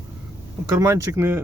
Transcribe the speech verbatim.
Карманчик не